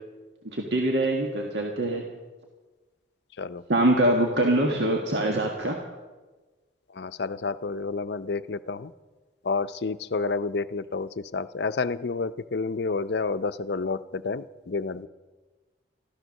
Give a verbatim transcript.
छुट्टी भी रहेगी, कल चलते हैं। चलो शाम का बुक कर लो, शो साढ़े सात का। हाँ, साढ़े सात बजे वाला मैं देख लेता हूँ, और सीट्स वगैरह भी देख लेता हूँ उस हिसाब से। ऐसा निकलूंगा कि फिल्म भी हो जाए और दस मिनट लौटते टाइम डिनर भी।